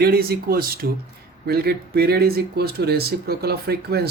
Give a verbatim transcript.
Period is equals to, we'll get period is equals to reciprocal of frequency.